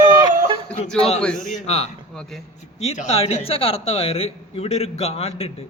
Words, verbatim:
ഈ തടിച്ച കറുത്ത വയറ് ഇവിടെ ഒരു ഗാർഡ് ഉണ്ട്.